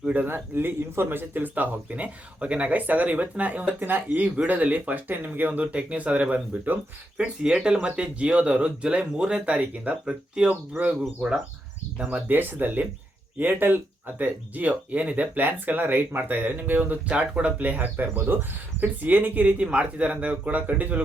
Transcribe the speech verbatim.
ವಿಡಿಯೋದಲ್ಲಿ ಇನ್ಫಾರ್ಮೇಶನ್ ತಿಳಿಸ್ತಾ ಹೋಗ್ತೀನಿ. ಓಕೆನಾ ಗೈಸ್, ಹಾಗಾದ್ರೆ ಇವತ್ತಿನ ಇವತ್ತಿನ ಈ ವಿಡಿಯೋದಲ್ಲಿ ಫಸ್ಟ್ ನಿಮಗೆ ಒಂದು ಟೆಕ್ ನ್ಯೂಸ್ ಆದರೆ ಬಂದ್ಬಿಟ್ಟು ಫ್ರೆಂಡ್ಸ್, ಏರ್ಟೆಲ್ ಮತ್ತು ಜಿಯೋದವರು ಜುಲೈ ಮೂರನೇ ತಾರೀಕಿಂದ ಪ್ರತಿಯೊಬ್ಬರಿಗೂ ಕೂಡ ನಮ್ಮ ದೇಶದಲ್ಲಿ ಏರ್ಟೆಲ್ ಮತ್ತು ಜಿಯೋ ಏನಿದೆ ಪ್ಲ್ಯಾನ್ಸ್ಗಳನ್ನ ರೈಟ್ ಮಾಡ್ತಾ ಇದ್ದಾರೆ. ನಿಮಗೆ ಒಂದು ಚಾರ್ಟ್ ಕೂಡ ಪ್ಲೇ ಆಗ್ತಾ ಇರ್ಬೋದು. ಫ್ರೆಂಡ್ಸ್, ಏನಕ್ಕೆ ಈ ರೀತಿ ಮಾಡ್ತಿದ್ದಾರೆ ಅಂತ ಕೂಡ ಖಂಡಿತವಾಗ್ಲೂ